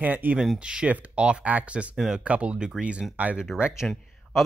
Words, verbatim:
can't even shift off axis in a couple of degrees in either direction.